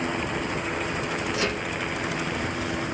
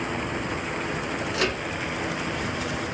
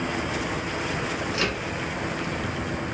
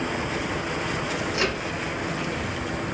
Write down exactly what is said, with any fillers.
(no speech)